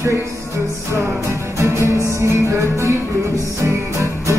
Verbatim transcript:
Chase the sun, you can see the deep blue sea.